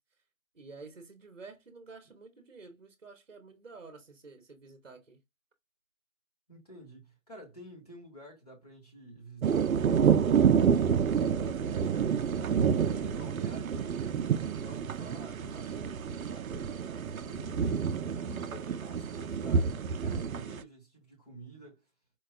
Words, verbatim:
E aí você se diverte e não gasta muito dinheiro. Por isso que eu acho que é muito da hora, assim, você, você visitar aqui. Entendi. Cara, tem, tem um lugar que dá pra gente visitar esse tipo de comida.